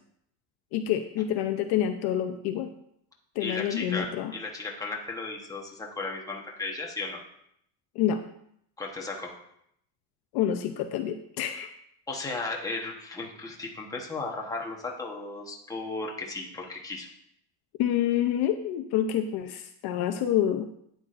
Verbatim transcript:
y que literalmente tenían todo lo igual, ¿Y tenían la el mismo chica, y trabajo. la chica con la que lo hizo se sacó la misma nota que ella, sí o no? No, ¿Cuánto sacó? uno cinco también. O sea, el, fue- pues tipo empezó a rajarlos a todos porque sí, porque quiso. Ujú, porque pues daba su,